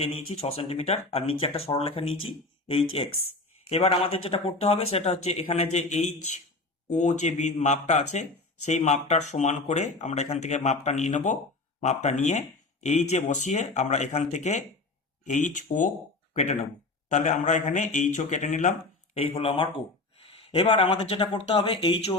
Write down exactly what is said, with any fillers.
নিয়েছি ছ সেন্টিমিটার আর নিচে একটা সরলরেখা নিয়েছি এইচ এক্স। এবার আমাদের যেটা করতে হবে সেটা হচ্ছে এখানে যে এইচ ও যে মাপটা আছে সেই মাপটার সমান করে আমরা এখান থেকে মাপটা নিয়ে নেব। মাপটা নিয়ে এইচে বসিয়ে আমরা এখান থেকে এইচ ও কেটে নেব। তাহলে আমরা এখানে এইচ ও কেটে নিলাম, এই হলো আমার ও। এবার আমাদের যেটা করতে হবে এইচ ও